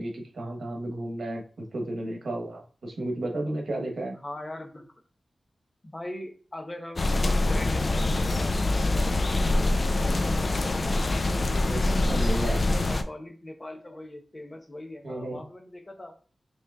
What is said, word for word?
कि कि कहाँ-कहाँ हमें घूमना है, कुछ तो तूने देखा होगा। उसमें कुछ बता तूने क्या देखा है? हाँ यार, बिल्कुल। भाई अगर हम नेपाल का वही है, फेमस वही है। हाँ, हुँ, वहाँ हुँ। पे मैंने देखा था